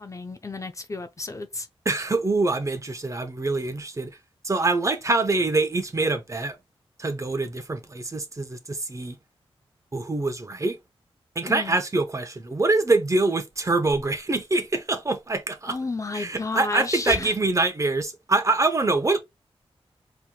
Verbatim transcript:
coming in the next few episodes. Ooh, I'm interested. I'm really interested. So I liked how they, they each made a bet to go to different places to to see who, who was right. And can mm. I ask you a question? What is the deal with Turbo Granny? Oh my god. Oh my gosh. I, I think that gave me nightmares. I I, I want to know what